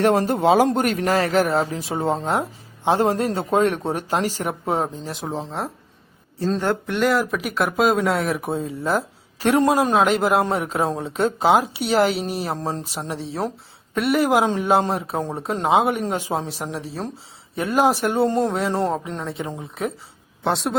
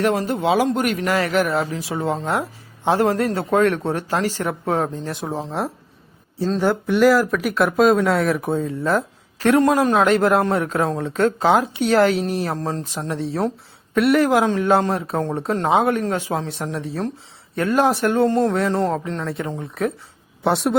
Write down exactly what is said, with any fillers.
இதை வந்து வலம்புரி விநாயகர் அப்படின்னு சொல்லுவாங்க. அது வந்து இந்த கோயிலுக்கு ஒரு தனி சிறப்பு அப்படின்னே சொல்லுவாங்க. இந்த பிள்ளையார்பட்டி கற்பக விநாயகர் கோயிலில் திருமணம் நடைபெறாமல் இருக்கிறவங்களுக்கு கார்த்தியாயினி அம்மன் சன்னதியும், பிள்ளை வரம் இல்லாமல் இருக்கிறவங்களுக்கு நாகலிங்க சுவாமி சன்னதியும், எல்லா செல்வமும் வேணும் அப்படின்னு நினைக்கிறவங்களுக்கு பசுப